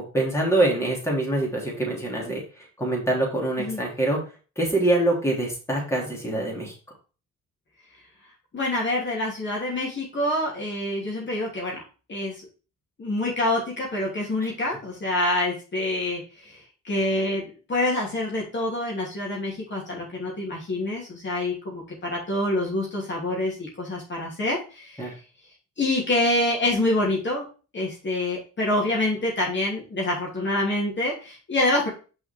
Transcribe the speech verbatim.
Pensando en esta misma situación que mencionas de comentarlo con un Ujú. extranjero, ¿qué sería lo que destacas de Ciudad de México? Bueno, a ver, de la Ciudad de México, eh, yo siempre digo que, bueno, es muy caótica, pero que es única, o sea, este, que puedes hacer de todo en la Ciudad de México, hasta lo que no te imagines, o sea, hay como que para todos los gustos, sabores y cosas para hacer. Claro. Y que es muy bonito, este, pero obviamente también, desafortunadamente, y además